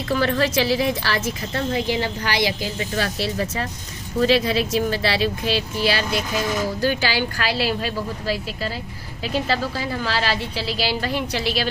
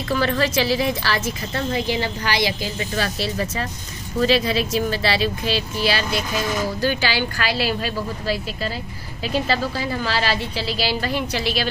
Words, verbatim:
उम्र हो चली रहे, आज ही ख़त्म हो गया ना। भाई अकेले बेटवा अकेले बचा, पूरे घर की जिम्मेदारी खेत की यार देखे वो दो टाइम खाए ले भाई बहुत वैसे करे, लेकिन तब वो कहें हमारा आदि चली गए, बहन चली गए।